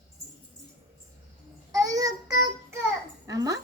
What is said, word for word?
అమ్మా